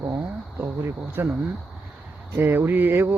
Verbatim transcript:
또 그리고 저는 예, 우리 애국